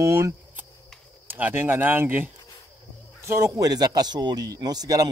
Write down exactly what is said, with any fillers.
ate nga nange sobola okuweereza kasooli n'osigala